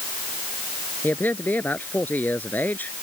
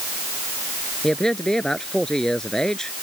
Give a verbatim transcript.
He appeared to be about forty years of age,